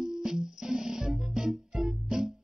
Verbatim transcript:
(no speech)